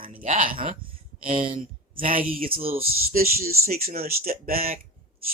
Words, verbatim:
kind of guy, huh? And Vaggie gets a little suspicious, takes another step back,